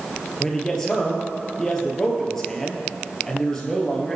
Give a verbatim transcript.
When he gets home, he has the rope in his hand, and there is no longer